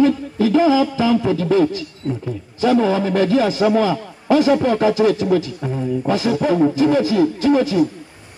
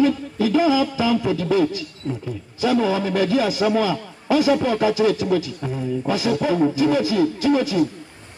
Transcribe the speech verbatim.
you don't have time for debate. Okay. Some of them media someone on support catch Timothy. I support Timothy, Timothy.